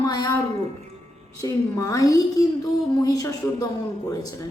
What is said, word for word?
মায়ার রূপ, সেই মাই কিন্তু মহিষাসুর দমন করেছিলেন।